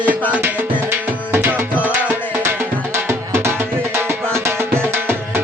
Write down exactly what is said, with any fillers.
(no speech)